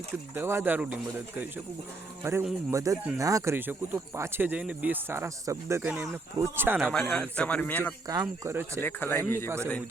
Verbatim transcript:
દવા દારૂની મદદ કરી શકું, અરે હું મદદ ના કરી શકું તો પાછે જઈને બે સારા શબ્દ કહીને એમને પ્રોત્સાહન આપી તમારી મહેનત કામ કરે છે એમની પાસે